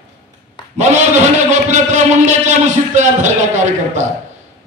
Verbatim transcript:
मनोज धोंडे गोपीनाथराव मुंडेच्या मुशीत तयार झालेला कार्यकर्ता